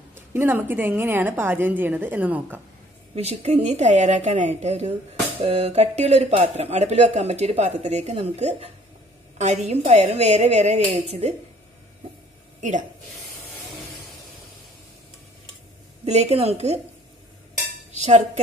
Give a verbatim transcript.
ഇനി നമുക്കിത് എങ്ങനെയാണ് പാചകം ചെയ്യുന്നത് എന്ന് നോക്കാം. വിഷുക്കഞ്ഞി തയ്യാറാക്കാനായിട്ട് ഒരു കട്ടിയുള്ളൊരു പാത്രം, അടുപ്പിൽ വെക്കാൻ പറ്റിയൊരു പാത്രത്തിലേക്ക് നമുക്ക് അരിയും പയറും വേറെ വേറെ വേവിച്ചത് ഇടാം. ഇതിലേക്ക് നമുക്ക് ശർക്കര